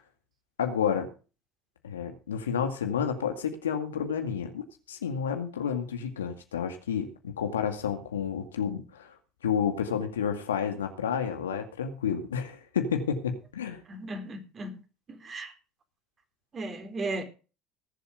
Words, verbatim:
Agora, é, no final de semana pode ser que tenha algum probleminha, mas sim, não é um problema muito gigante, tá? Eu acho que em comparação com o que o, que o pessoal do interior faz na praia, lá é tranquilo. É, é,